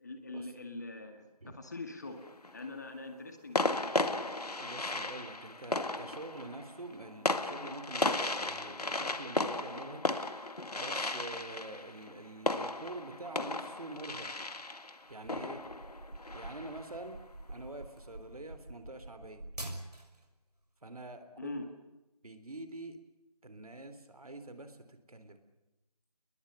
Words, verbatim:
تفاصيل الشغل، لان انا انا انترستنج. بص هقول لك انت كشغل نفسه الشغل ممكن بشكل مرهق بس الكور بتاعه نفسه مرهق. يعني ايه؟ يعني انا مثلا انا واقف في صيدليه في منطقه شعبيه، فانا كل بيجيلي الناس عايزه بس تتكلم،